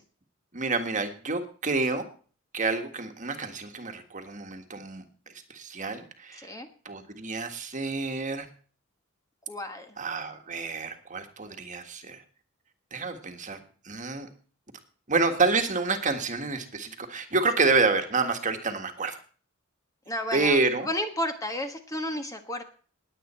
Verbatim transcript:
Mira, mira, yo creo que algo que una canción que me recuerda un momento, mm, especial Sí. podría ser ¿Cuál? a ver, ¿cuál podría ser? Déjame pensar, mm, bueno, tal vez no una canción en específico. Yo creo que debe de haber, nada más que ahorita no me acuerdo. No, bueno, Pero pues no importa, hay veces que uno ni se acuerda.